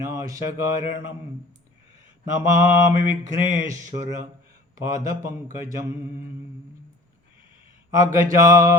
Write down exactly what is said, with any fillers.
നാശകാരണം Namami Vighneshwara പാദപങ്കജം. അഗജാ